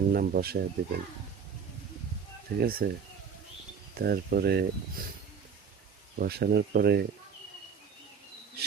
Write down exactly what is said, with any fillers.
নাম বসায় দেবেন, ঠিক আছে। তারপরে বসানোর পরে